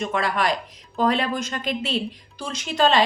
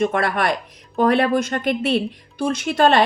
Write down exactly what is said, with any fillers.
করা হয়। পহেলা বৈশাখের দিন তুলসী তলায়